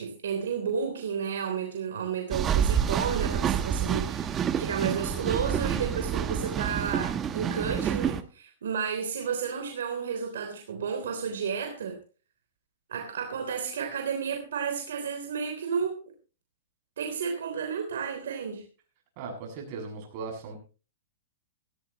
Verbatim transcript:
entra em bulking, né, aumenta aumenta o cortisol, né, pra você conseguir ficar mais musculoso, e depois que você tá no cardio, né. Mas se você não tiver um resultado, tipo, bom com a sua dieta, a acontece que a academia parece que às vezes meio que não tem que ser complementar, entende? Ah, com certeza, musculação